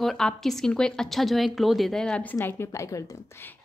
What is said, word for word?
और आपकी स्किन को एक अच्छा जो है ग्लो देता है अगर आप इसे नाइट में अप्लाई करते हो।